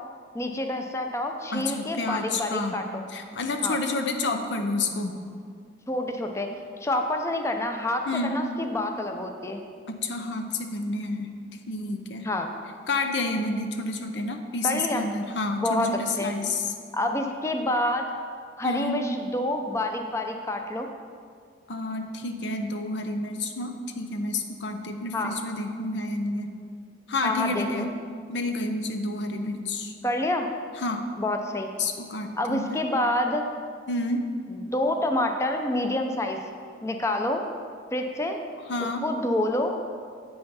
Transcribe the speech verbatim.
नीचे का हिस्सा हटाओ, छील अच्छा के बारीक प्याज का, बारीक काटो। मतलब हाँ, छोटे छोटे चॉप कर लो उसको। छोटे छोटे, चॉपर से नहीं करना, हाथ से करना, उसकी हम्म। बात अलग होती है। अच्छा हाथ से करने हैं, ठीक है। हाँ काट दिया ये मैंने छोटे छोटे ना कर पीसेस के लिया, अंदर, हाँ छोटे बहुत छोटे अच्छे। स्लाइस। अब इसके बाद हरी मिर्च दो बारीक बारीक काट लो। ठीक है, दो हरी मिर्च ना, ठीक है मैं इसको काटती हूँ, हाँ फ्रिज में देखूँ है नहीं है। हाँ ठीक है ठीक है, मिल गई मुझे दो हरी मिर्च। कर लिया, हाँ बहुत सही। इसको काट, अब इसके बाद दो टमाटर मीडियम साइज निकालो फ्रिज से, हाँ। उसको धो लो